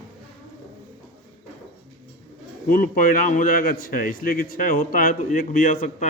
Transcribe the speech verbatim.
कुल परिणाम हो जाएगा छः, इसलिए कि छः होता है तो एक भी आ सकता है।